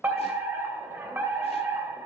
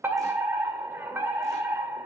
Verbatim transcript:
(no speech)